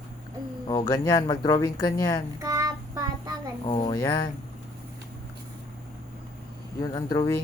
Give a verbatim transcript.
Mm. O, ganyan. Mag-drawing ka niyan. Kapatagan. O, yan. Yun ang drawing.